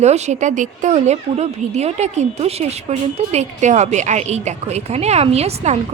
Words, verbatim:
তো সেটা দেখতে হলে পুরো ভিডিওটা কিন্তু শেষ পর্যন্ত দেখতে হবে। আর এই দেখো এখানে আমিও স্নান